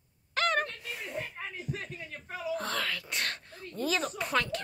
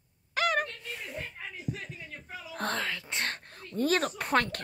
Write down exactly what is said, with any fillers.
Alright, we need to prank him.